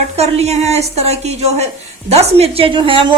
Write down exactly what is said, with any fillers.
Cut कर लिए हैं। इस तरह की जो है दस मिर्चें जो हैं वो